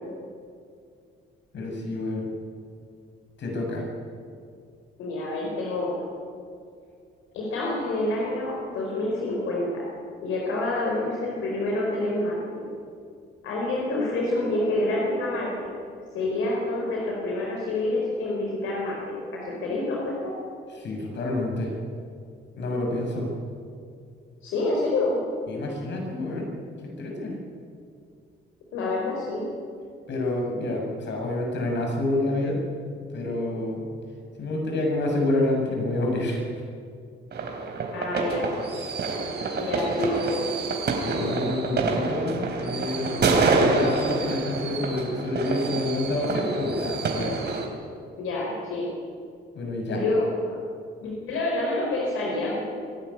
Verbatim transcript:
Pero sí, bueno, te toca. Ya, a ver, tengo una. Estamos en el año dos mil cincuenta y acaba de abrirse el primer hotel en Marte. Alguien te ofrece un viaje gratis a Marte. Serías uno de los primeros civiles en visitar Marte. ¿Aceptarías la oferta? Sí, totalmente. No me lo pienso. Sí, en serio. Imagínate, weón. Qué entrete. La verdad, sí. Pero, mira, o sea, obviamente no hay nada seguro en la vida, pero sí me gustaría que me aseguraran que no me voy a morir. Ah, ya. Ya, sí. Pero igual eh, tener la chance de sobre- sobrevivir como un noventa por ciento, ya, bacán. Ya, sí. Bueno, ya. Yo, yo la verdad me lo pensaría.